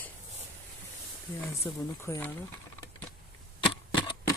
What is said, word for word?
Biraz da bunu koyalım.